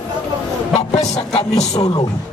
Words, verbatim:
bapesa kamisolo